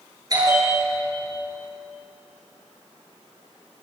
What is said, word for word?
(no speech)